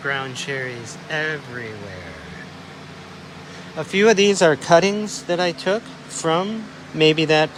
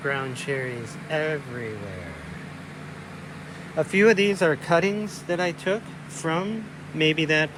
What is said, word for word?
Brown cherries everywhere. A few of these are cuttings that I took from maybe that